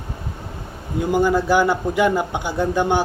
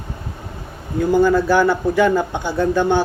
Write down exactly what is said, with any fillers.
Yung mga naghanap po dyan, napakaganda mga